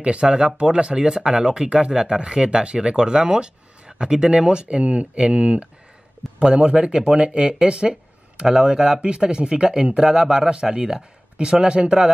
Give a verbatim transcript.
que salga por las salidas analógicas de la tarjeta. Si recordamos, aquí tenemos en, en podemos ver que pone E S al lado de cada pista, que significa entrada barra salida. Aquí son las entradas